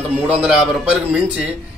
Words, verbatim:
మూడు వందల యాభై రూపాయలకు మించి